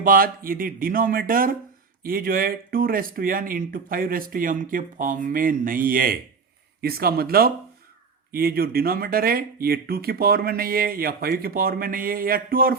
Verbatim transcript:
बाद यदि डिनोमिनेटर ये जो है to raise to N into five raise to M के फॉर्म में नहीं है, इसका मतलब ये जो डिनोमिनेटर है ये टू की पावर में नहीं है या फाइव की पावर में नहीं है या टू और